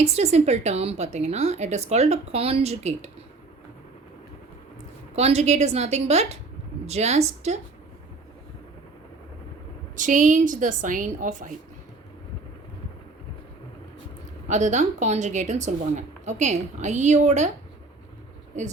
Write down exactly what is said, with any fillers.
Next simple term பார்த்தீங்கன்னா it is called conjugate. Conjugate is nothing but just change the sign of I. அதுதான் கான்ஜுகேட்னு சொல்லுவாங்க. Okay, ஐயோட